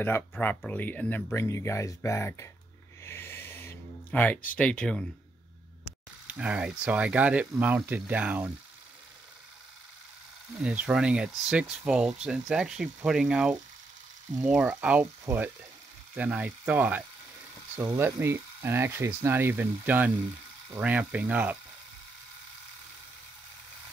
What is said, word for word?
it up properly and then bring you guys back. All right, stay tuned. All right, so I got it mounted down, and it's running at six volts, and it's actually putting out more output than I thought. So let me, and actually it's not even done ramping up.